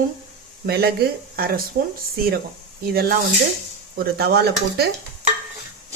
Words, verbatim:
மிளகு, அரை ஸ்பூன் சீரகம், இதெல்லாம் வந்து ஒரு தவால போட்டு